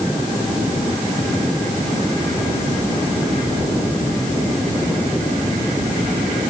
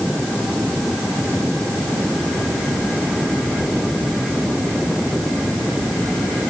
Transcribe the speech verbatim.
(no speech)